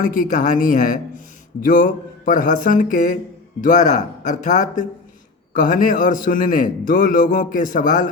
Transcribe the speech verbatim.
की कहानी है जो प्रहसन के द्वारा अर्थात कहने और सुनने दो लोगों के सवाल